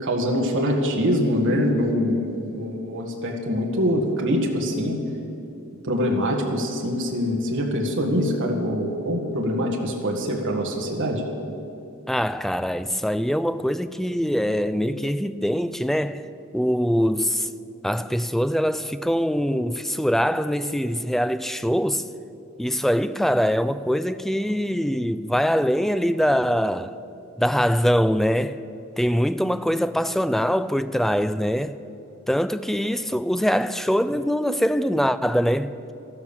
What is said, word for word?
causando um fanatismo, né, num num aspecto muito crítico, assim, problemático, assim. Você você já pensou nisso, cara? Quão quão problemático isso pode ser pra nossa sociedade? Ah, cara, isso aí é uma coisa que é meio que evidente, né? Os, as pessoas elas ficam fissuradas nesses reality shows. Isso aí, cara, é uma coisa que vai além ali da, da razão, né? Tem muito uma coisa passional por trás, né? Tanto que isso, os reality shows eles não nasceram do nada, né?